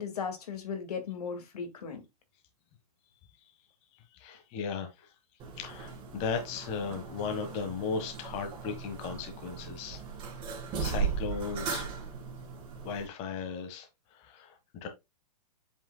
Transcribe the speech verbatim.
disasters will get more frequent. Yeah, that's uh, one of the most heartbreaking consequences. Cyclones, wildfires, dr-